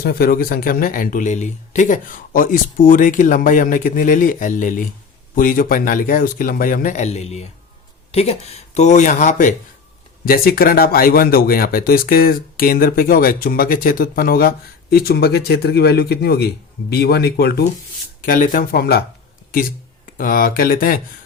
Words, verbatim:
इसमें फेरों की संख्या हमने एन टू ले ली, ठीक है। और इस पूरे की लंबाई हमने कितनी ले ली, एल ले ली। पूरी जो परिनालिका है उसकी लंबाई हमने एल ले ली है, ठीक है। तो यहाँ पे जैसे करंट आप आई वन दोगे यहाँ पे, तो इसके केंद्र पे क्या होगा, एक चुंबकीय क्षेत्र उत्पन्न होगा। इस चुंबकीय क्षेत्र की वैल्यू कितनी होगी, बी वन इक्वल टू क्या लेते हैं हम फॉर्मूला, किस आ, क्या लेते हैं